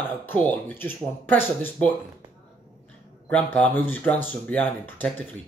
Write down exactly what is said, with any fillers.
Out cold with just one press of this button. Grandpa moved his grandson behind him protectively.